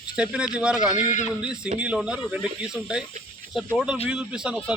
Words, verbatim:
Stepney అయితే ఇవ్వరకు unused ఉంది, single owner, రెండు కీస్ ఉంటాయి. సో టోటల్ వ్యూ చూపిస్తాను ఒకసారి.